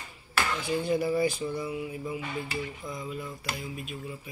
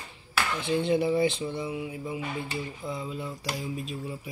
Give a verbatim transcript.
Pasensya na guys, walang ibang video, uh, wala tayong videographer.